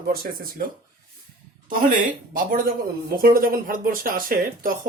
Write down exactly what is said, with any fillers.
ভারতবর্ষে এসেছিল। তাহলে বাবররা যখন মুঘলরা যখন ভারতবর্ষে আসে তখন